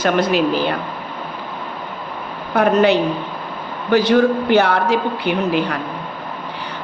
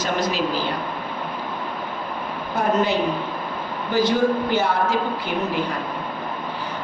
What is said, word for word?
ਸਮਝ ਲੈਂਦੇ ਆ, ਪਰ ਨਹੀਂ, ਬਜ਼ੁਰਗ ਪਿਆਰ ਦੇ ਭੁੱਖੇ ਹੁੰਦੇ ਹਨ।